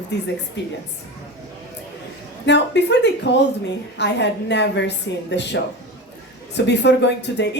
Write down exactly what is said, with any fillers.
this experience. Now, before they called me, I had never seen the show. So before going to the